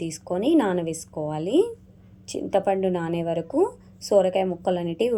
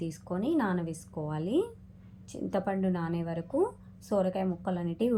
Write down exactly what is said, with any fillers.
తీసుకొని నానవేసుకోవాలి. చింతపండు నానే వరకు సోరకాయ ముక్కలు అనేటివి